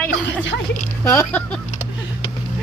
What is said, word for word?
ใช่